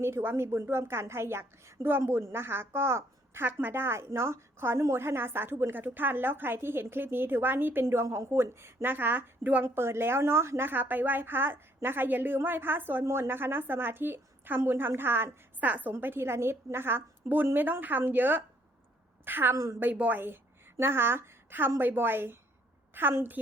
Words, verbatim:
นี่ถือว่ามีบุญร่วมกันใครอยากร่วมบุญนะคะก็ทักมาได้เนาะขออนุโมทนาสาธุบุญกับทุกท่านแล้วใครที่เห็นคลิปนี้ถือว่านี่เป็นดวงของคุณนะคะดวงเปิดแล้วเนาะนะคะไปไหว้พระนะคะอย่าลืมไหว้พระสวดมนต์นะคะนั่งสมาธิทำบุญทำทานสะสมไปทีละนิดนะคะบุญไม่ต้องทำเยอะทำบ่อยๆนะคะทำบ่อยๆทำที